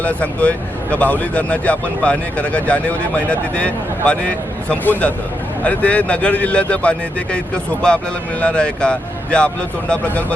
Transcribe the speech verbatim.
सांगतोय का बाहुली धरणाची आपण पाहणी करा का जानेवारी महिन्यात तिथे पाणी संपून जातं आणि ते नगर जिल्ह्याचं पाणी ते काही इतकं सोपं आपल्याला मिळणार आहे का? जे आपलं चोंडा प्रकल्प